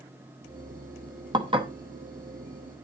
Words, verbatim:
(no speech)